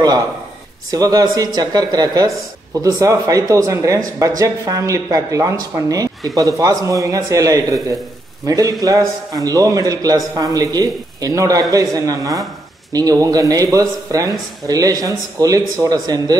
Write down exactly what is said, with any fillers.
சிவகாசி சக்கர் கிராக்கர்ஸ் புதுசா five thousand range budget family pack launch பண்ணி இப்போ அது ஃபாஸ்ட் மூவிங்கா சேல் ஆயிட்டு இருக்கு. Middle class and low middle class ஃபேமிலிக்கு என்னோட அட்வைஸ் என்னன்னா, நீங்க உங்க நெய்பர்ஸ், ஃப்ரெண்ட்ஸ், ரிலேஷன்ஸ், கொலீக்ஸோட சேர்ந்து